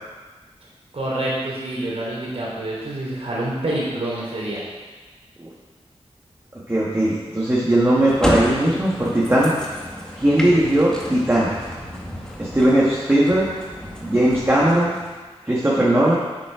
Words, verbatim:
Correcto, sí, Leonardo DiCaprio. De hecho, sí se jaló un peliculón ese día. Ok, ok. Entonces, yéndome para ahí mismo, por Titanic. ¿Quién dirigió Titanic? Steven Spielberg, James Cameron, Christopher Nolan